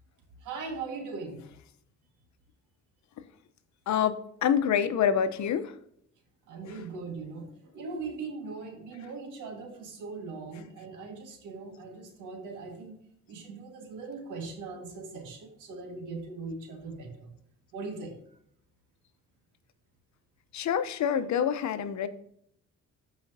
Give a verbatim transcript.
Hi, how are you doing? Uh, I'm great. What about you? I'm doing good, you know. You know, we've been knowing we know each other for so long, and I just, you know, I just thought that I think we should do this little question answer session so that we get to know each other better. What do you think? Sure, sure. Go ahead. I'm ready.